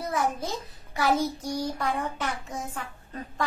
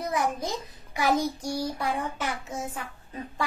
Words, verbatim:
வந்து களிக்கு பரோட்டாக்கு